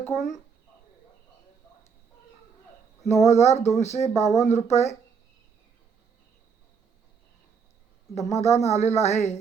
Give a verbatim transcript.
एकूण नऊ हजार दोनशे बावन्न रुपये धम्मादान आलेलं आहे.